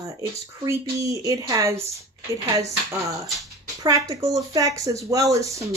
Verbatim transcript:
Uh, it's creepy. It has, it has uh, practical effects as well as some